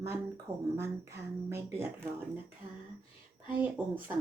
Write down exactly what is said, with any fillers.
มั่นคงมั่งคั่งไม่เดือดร้อนนะคะไพ่องค์สัง